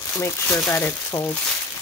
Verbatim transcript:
make sure that it folds